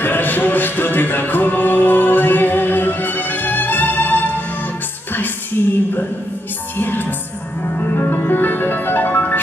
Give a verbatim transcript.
Скажу, что ты такое. Спасибо, сердце.